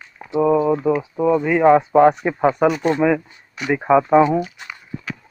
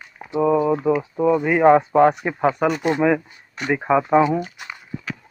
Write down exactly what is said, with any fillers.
तो दोस्तों अभी आसपास के फसल को मैं दिखाता हूँ।